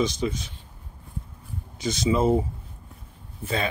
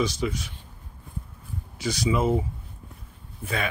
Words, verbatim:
sisters, just know that